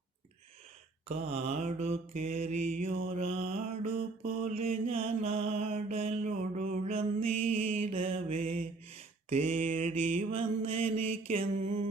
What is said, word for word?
കാടു കേറിയൊരാടു പോലെ ഞാൻ ആടലോടുഴന്നീടവേ തേടി വന്നെനിക്കെന്ന്